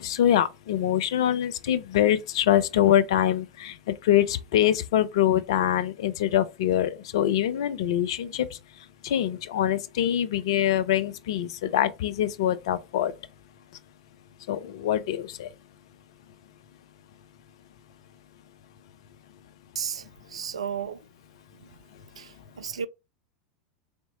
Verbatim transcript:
So, yeah, emotional honesty builds trust over time. It creates space for growth and instead of fear. So, even when relationships change, honesty beg- brings peace. So, that peace is worth the effort. So, what do you say? So, absolutely.